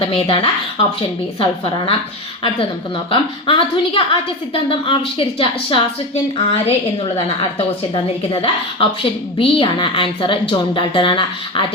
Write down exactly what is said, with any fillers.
ഏതാണ്? Option B sulphur ആണ്. അടുത്ത നമുക്ക് നോക്കാം, ആധുനിക ആറ്റ സിദ്ധാന്തം ആവിഷ്കരിച്ച ശാസ്ത്രജ്ഞൻ ആര് എന്നുള്ളതാണ് അടുത്ത ക്വസ്റ്റ്യൻ തന്നിരിക്കുന്നത്. ഓപ്ഷൻ ബി ആണ് ആൻസർ, ജോൺ ഡാൾട്ടൺ ആണ്.